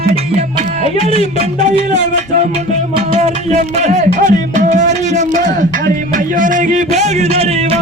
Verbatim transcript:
மாரியம்மா ஐயடி மண்டையில வச்ச முன்னு மாரியம்மா அடி மாரியம்மா அடி மையோரகி போகுதடி